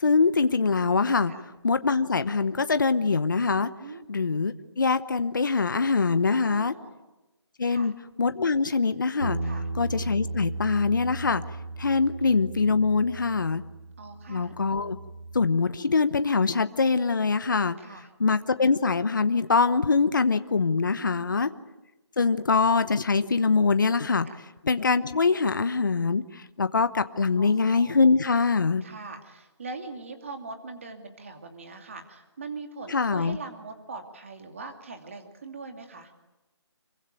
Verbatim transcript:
ซึ่งจริงๆแล้วอะค่ะมดบางสายพันธุ์ก็จะเดินเดี่ยวนะคะหรือแยกกันไปหาอาหารนะคะเช่นมดบางชนิดนะคะก็จะใช้สายตาเนี่ยนะคะแทนกลิ่นฟีโรโมนค่ะอ๋อค่ะแล้วก็ส่วนมดที่เดินเป็นแถวชัดเจนเลยอะค่ะค่ะมักจะเป็นสายพันธุ์ที่ต้องพึ่งกันในกลุ่มนะคะซึ่งก็จะใช้ฟีโรโมนเนี่ยแหละค่ะเป็นการช่วยหาอาหารแล้วก็กลับหลังได้ง่ายขึ้นค่ะ ค่ะแล้วอย่างงี้พอมดมันเดินเป็นแถวแบบเนี้ยค่ะมันมีผลค่ะช่วยให้รังมดปลอดภัยหรือว่าแข็งแรงขึ้นด้วยไหมคะ